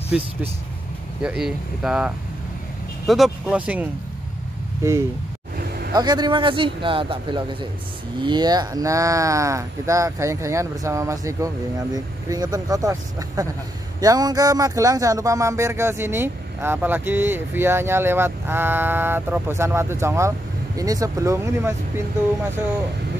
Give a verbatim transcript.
bis bis. Yoi, kita tutup closing. Oke. Oke, terima kasih. Nah, tak belok ke sih. Siap. Nah, kita gayang-gayangan bersama Mas Niko. Nganti keringetan kotos. Yang ke Magelang jangan lupa mampir ke sini. Apalagi vianya lewat uh, terobosan Watu Congol. Ini sebelum ini Mas pintu masuk